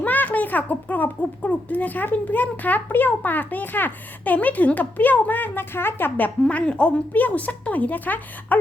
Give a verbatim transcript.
มากเลยค่ะกรอบกรอบกรุบกรุบเลยนะคะเพื่อนๆคะเปรี้ยวปากเลยค่ะแต่ไม่ถึงกับเปรี้ยวมากนะคะจะแบบมันอมเปรี้ยวสักหน่อยนะคะ